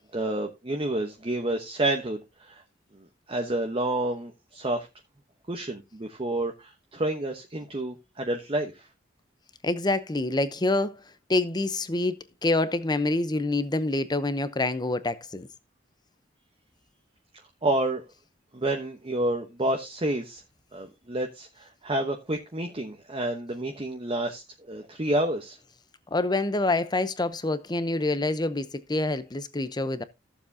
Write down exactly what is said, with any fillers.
The universe gave us childhood as a long, soft cushion before throwing us into adult life. Exactly. Like here, take these sweet, chaotic memories. You'll need them later when you're crying over taxes. Or when your boss says, um, let's have a quick meeting, and the meeting lasts uh, three hours. Or when the Wi Fi stops working and you realize you're basically a helpless creature with.